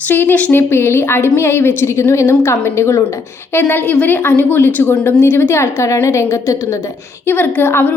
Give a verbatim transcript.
ശ്രീനിഷിനെ പേളി അടിമയായി വെച്ചിരിക്കുന്നു എന്നും കമന്റുകളുണ്ട്. എന്നാൽ ഇവരെ അനുകൂലിച്ചുകൊണ്ടും നിരവധി ആൾക്കാരാണ് രംഗത്തെത്തുന്നത്. ഇവർക്ക് അവർ